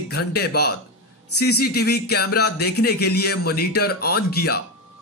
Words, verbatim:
घंटे बाद CCTV camera देखने के लिए मॉनिटर ऑन किया